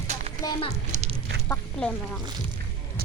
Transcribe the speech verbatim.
Paklema. Paklema lang.